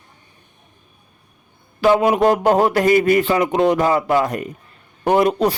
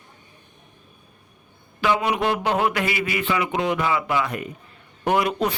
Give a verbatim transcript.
तब उनको बहुत ही भीषण क्रोध आता है और उस